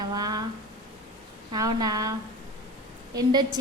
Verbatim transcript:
అవునా ఎండొచ్చి